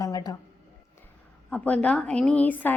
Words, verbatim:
കേട്ടോ. അപ്പോൾ ഇതാ ഇനി ഈ സൈഡ്